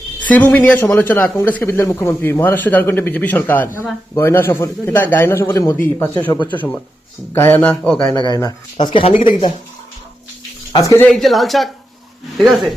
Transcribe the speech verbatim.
শ্রীভূমি নিয়ে সমালোচনা, কংগ্রেসকে বিদলেন মুখ্যমন্ত্রী, মহারাষ্ট্র ঝাড়খণ্ডে বিজেপি সরকার, গয়না সফল এটা গায়না সফলে মোদী পাচ্ছেন সর্বোচ্চ সম্মান। গায়না ও গায়না গায়না আজকে খানি কিটা কিটা আজকে যে এই যে লাল শাক, ঠিক আছে।